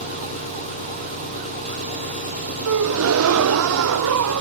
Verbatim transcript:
(no speech)